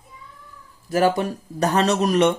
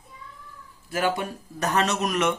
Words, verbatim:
जर आपण दहा न गुणलं